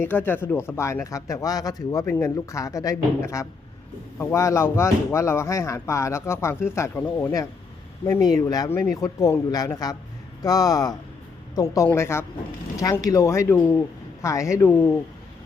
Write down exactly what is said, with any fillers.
นี่ก็จะสะดวกสบายนะครับแต่ว่าก็ถือว่าเป็นเงินลูกค้าก็ได้บุญนะครับเพราะว่าเราก็ถือว่าเราให้อาหารปลาแล้วก็ความซื่อสัตย์ของน้องโอเนี่ยไม่มีอยู่แล้วไม่มีคดโกงอยู่แล้วนะครับก็ตรงๆเลยครับช่างกิโลให้ดูถ่ายให้ดู